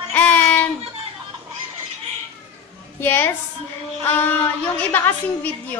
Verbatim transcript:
And yes, uh, yung iba kasing video